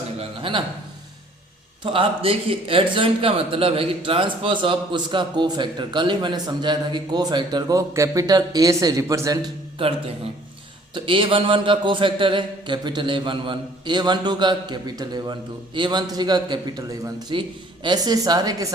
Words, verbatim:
निकालना है ना। तो आप देखिए एडजॉइंट का मतलब है कि ट्रांसपोज ऑफ उसका को फैक्टर। कल ही मैंने समझाया था कि को फैक्टर को कैपिटल ए से रिप्रेजेंट करते हैं। तो ए वन वन का को फैक्टर है capital A one one, A one two का capital A one two, A one three का कैपिटल ए वन थ्री, ऐसे सारे के